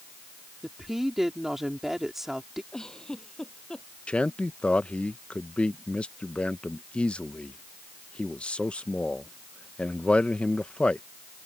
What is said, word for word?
The P did not embed itself deep. Chanty thought he could beat Mister Bantam easily, he was so small, and invited him to fight.